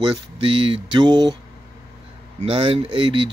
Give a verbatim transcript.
with the dual nine eighty